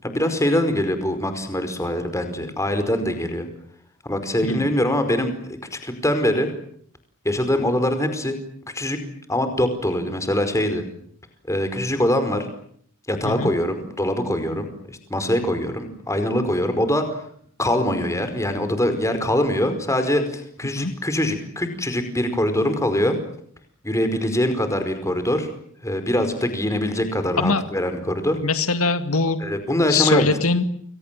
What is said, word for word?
Ya biraz şeyden de geliyor bu maksimalist olayları bence. Aileden de geliyor. Ha bak Hı sevgilini hı. bilmiyorum ama benim küçüklükten beri yaşadığım odaların hepsi küçücük ama dop doluydu. Mesela şeydi. e, küçücük odam var. Hı Yatağı hı. koyuyorum, dolabı koyuyorum, işte masaya koyuyorum, aynalı koyuyorum. Oda kalmıyor yer. Yani odada yer kalmıyor. Sadece Hı hı. küçücük küçücük küçücük bir koridorum kalıyor. Yürüyebileceğim kadar bir koridor. E, birazcık da giyinebilecek kadar rahatlık Ama veren bir koridor. mesela bu E, bununla yaşamaya alıştım. söylediğin